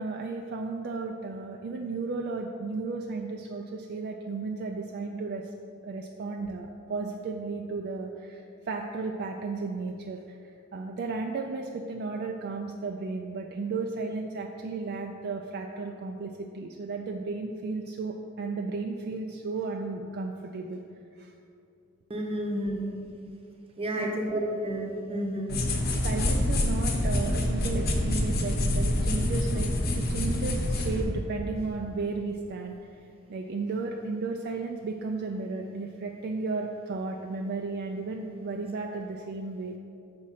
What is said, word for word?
Uh, I found out uh, even neurolo- neuroscientists also say that humans are designed to res- respond uh, positively to the factual patterns in nature. Uh, the randomness within order calms the brain, but indoor silence actually lack the fractal complicity, so that the brain feels so and the brain feels so uncomfortable. Mm-hmm. Yeah, I think. Uh, mm-hmm. Silence is not uh, a single experience, like but it changes like it changes shape depending on where we stand. Like indoor indoor silence becomes a mirror, reflecting your thought, memory, and even worry back at the same way.